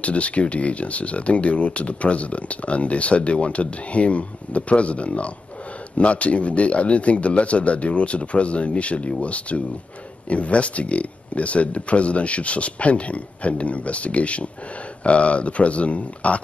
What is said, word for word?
to the security agencies. I think they wrote to the president, and they said they wanted him, the president now, not to. They, I didn't think the letter that they wrote to the president initially was to investigate. They said the president should suspend him pending investigation. Uh, the president asked